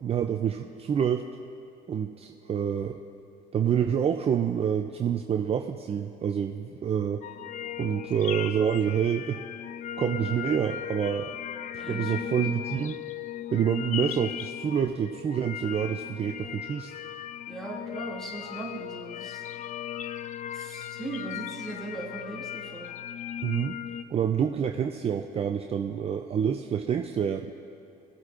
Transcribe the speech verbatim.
in der Hand auf mich zuläuft und äh, dann würde ich auch schon äh, zumindest meine Waffe ziehen. Also äh, und äh, sagen so, hey, kommt nicht näher. Aber ich glaube, es ist auch voll legitim, wenn jemand mit einem Messer auf dich zuläuft oder zurennt sogar, dass du direkt auf ihn schießt. Ja, klar, was sollst du machen? Also, das natürlich, man sieht sich ja selber einfach Lebensgefahr. Mhm. Und am Dunkeln erkennst du ja auch gar nicht dann äh, alles. Vielleicht denkst du ja,